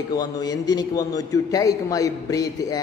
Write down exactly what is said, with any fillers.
വന്നു എന്തിനിക്ക് വന്നു? To take my breath